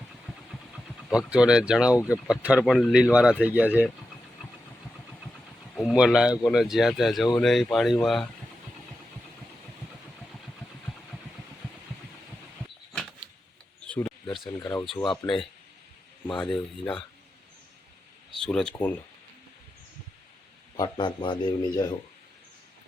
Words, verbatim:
ભક્તોને જણાવું કે પથ્થર પણ લીલવાળા થઈ ગયા છે. ઉંમર લાયકોને જ્યાં ત્યાં જવું નહીં પાણીમાં. સૂરજ દર્શન કરાવું છું આપને મહાદેવજીના. સૂરજકુંડ પાટનાથ મહાદેવની જય હો.